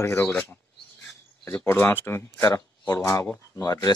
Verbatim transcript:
हिरो को देखो आज पड़ुआ अष्टमी तार पड़ुआ हम नुआ ड्रेस